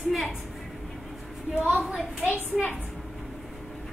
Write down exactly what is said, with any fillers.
Smith. You ugly face Smith.